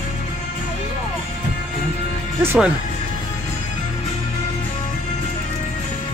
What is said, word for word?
This one.